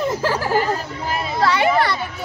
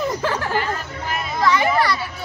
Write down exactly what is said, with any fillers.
Why